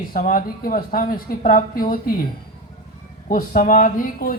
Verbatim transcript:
समाधि की अवस्था में इसकी प्राप्ति होती है। उस समाधि को